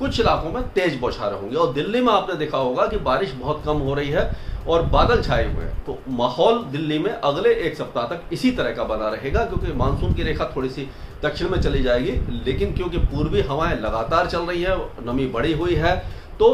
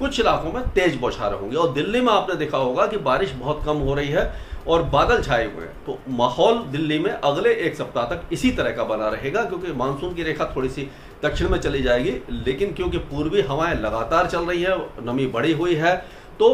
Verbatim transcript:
कुछ इलाकों में तेज बौछारें होंगी। और दिल्ली में आपने देखा होगा कि बारिश बहुत कम हो रही है और बादल छाए हुए हैं, तो माहौल दिल्ली में अगले एक सप्ताह तक इसी तरह का बना रहेगा, क्योंकि मानसून की रेखा थोड़ी सी दक्षिण में चली जाएगी, लेकिन क्योंकि पूर्वी हवाएं लगातार चल रही है, नमी बढ़ी हुई है, तो